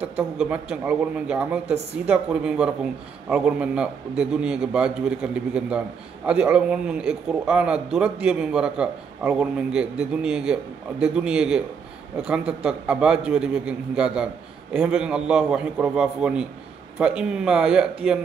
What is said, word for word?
तत्तहुगे मच्चन अलगोरमेंगे अमलता सीधा कुरिमिन वरकुं अलगोरमेन्ना दे दुनियागे बाजुवेरि kan libigendan adi अलगोरमेंगे एक कुराना दुरद्दिय मिन वरका अलगोरमेंगे दे दुनियागे दे दुनियागे कंतत्तक अबाजुवेरि वेगे हिंगादान එහෙම වෙගෙන් අල්ලාහ් වහී කරවාෆුවනි ෆඉම්මා යතියන්